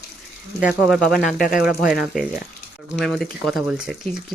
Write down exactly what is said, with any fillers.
দেখো আবার বাবা নাক ডাকায়, ওরা ভয় না পেয়ে যায়। ঘুমের মধ্যে কি কথা বলছে, কি